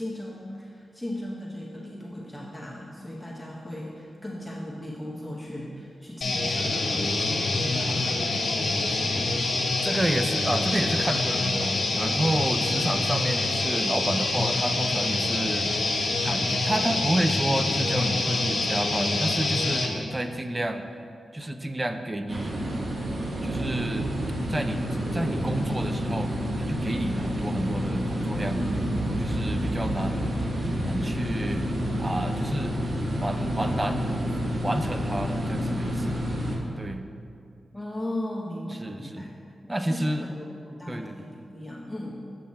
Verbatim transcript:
竞争竞争的这个力度会比较大，所以大家会更加努力工作去去竞争。这个也是啊，这个也是看人。然后职场上面就是老板的话，他通常也是他他他不会说就是叫你会去加班，但是就是在尽量就是尽量给你，就是在你在你工作的时候，他就给你很多很多的工作量，就是比较难难去啊，就是蛮蛮难完成它的这样子的意思。对。哦，明白。是是。那其实对对对。